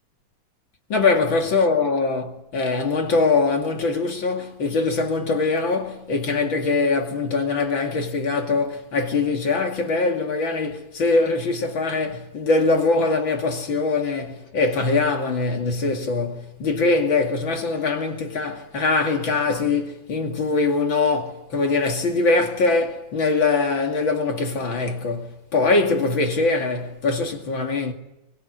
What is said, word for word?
Vabbè, ma questo è molto, è molto giusto e credo sia molto vero e credo che appunto andrebbe anche spiegato a chi dice ah che bello, magari se riuscissi a fare del lavoro la mia passione e parliamone, nel senso dipende, ecco, secondo me sono veramente ca- rari i casi in cui uno, come dire, si diverte nel, nel lavoro che fa, ecco. Poi ti può piacere, questo sicuramente.